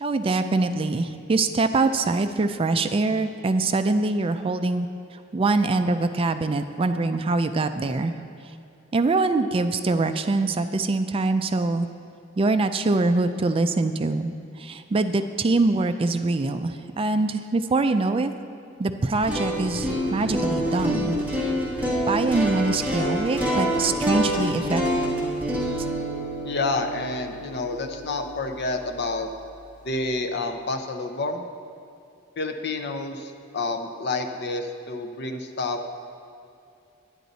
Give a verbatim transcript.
Oh, definitely. You step outside for fresh air, and suddenly you're holding one end of a cabinet, wondering how you got there. Everyone gives directions at the same time, so you're not sure who to listen to. But the teamwork is real, and before you know it, the project is magically done. Pioneering is chaotic but strangely effective. Yeah, and you know, let's not forget about the um, pasalubong. Filipinos um, like this to bring stuff